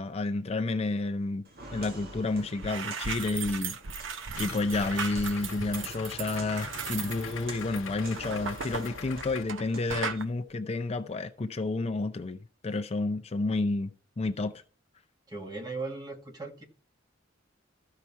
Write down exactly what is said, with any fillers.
adentrarme en, el, en la cultura musical de Chile y, y pues ya vi Juliano Sosa, Kid Voodoo, y bueno, hay muchos estilos distintos y depende del mood que tenga, pues escucho uno u otro, y, pero son, son muy, muy tops. Qué buena igual escuchar Kid.